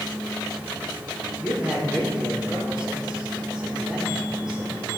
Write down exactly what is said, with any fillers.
You've had a great deal of trouble since.